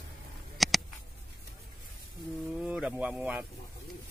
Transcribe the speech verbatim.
Uh, udah muat-muat.